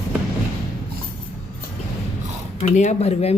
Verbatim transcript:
आणि या भरव्या